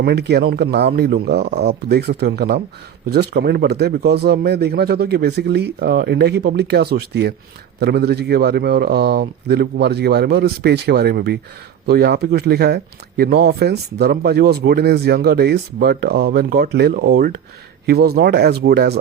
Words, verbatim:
Comment किया ना, उनका नाम नहीं लूँगा, आप देख सकते हो उनका नाम, तो जस्ट कमेंट पढ़ते हैं, बिकॉज मैं देखना चाहता हूँ कि बेसिकली इंडिया की पब्लिक क्या सोचती है धर्मेंद्र जी के बारे में और दिलीप कुमार जी के बारे में और इस पेज के बारे में भी। तो यहाँ पे कुछ लिखा है कि no offence, Dharmpal ji was good in his younger days but when got little old he was not as good as